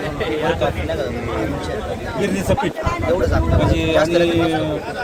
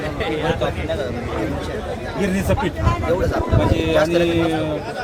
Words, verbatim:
गिरणीचं पीठ एवढंच म्हणजे आणि